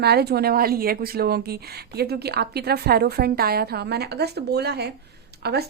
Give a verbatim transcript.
Marriage होने वाली है कुछ लोगों की, ठीक है, क्योंकि आपकी तरफ फेरोफेंट आया था। मैंने अगस्त बोला है, अगस्त